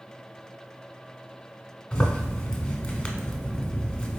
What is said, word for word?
(no speech)